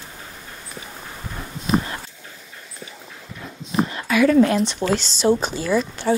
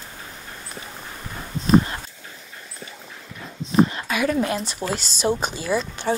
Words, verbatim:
I heard a man's voice so clear that I